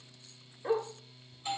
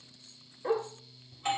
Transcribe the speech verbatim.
(no speech)